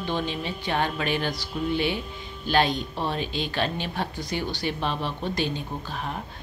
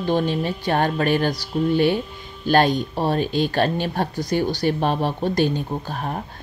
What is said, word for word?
दोने में चार बड़े रसगुल्ले लाई और एक अन्य भक्त से उसे बाबा को देने को कहा।